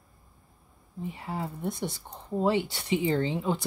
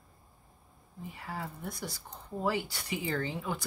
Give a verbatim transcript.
We have, this is quite the earring. Oh, it's